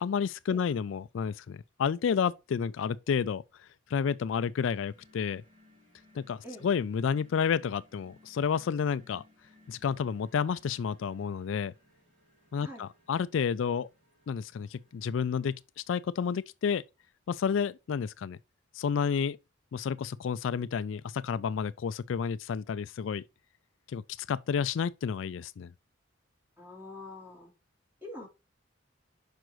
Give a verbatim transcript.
あまり少ないのも、なんですかね、ある程度あって、なんかある程度プライベートもあるくらいが良くて、なんかすごい無駄にプライベートがあっても、それはそれでなんか、時間を多分持て余してしまうとは思うので、ま、なんはい。かある程度、なんですかね、け自分のできしたいこともできて、ま、それでなんですかね、そんなに、ま、それこそコンサルみたいに朝から晩まで拘束毎日されたり、すごい結構きつかったりはしないってのがいいですね。ああ、今